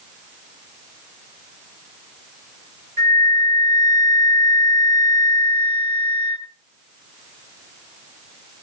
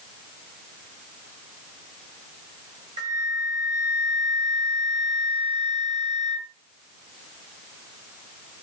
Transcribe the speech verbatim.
(no speech)